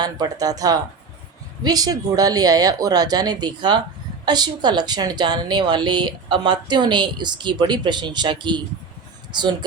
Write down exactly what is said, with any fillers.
जान पड़ता था। विश्व घोड़ा ले आया और राजा ने देखा। अश्व का लक्षण जानने वाले अमात्यों ने उसकी बड़ी प्रशंसा की। सुनकर